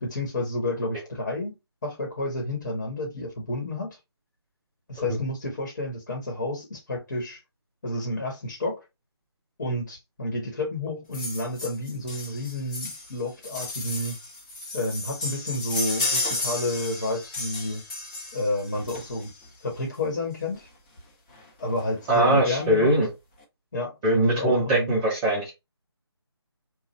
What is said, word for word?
beziehungsweise sogar, glaube ich, drei Fachwerkhäuser hintereinander, die er verbunden hat. Das heißt, du musst dir vorstellen, das ganze Haus ist praktisch, also es ist im ersten Stock und man geht die Treppen hoch und landet dann wie in so einem riesen loftartigen, äh, hat so ein bisschen so hospitale Vibes, wie äh, man so aus so Fabrikhäusern kennt. Aber halt sehr Ah, modern. schön. Ja, Schön mit hohen Decken wahrscheinlich.